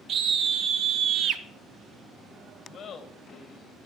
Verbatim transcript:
(no speech)